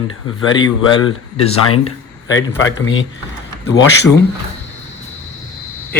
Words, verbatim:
and very well designed, right? In fact, to me, the washroom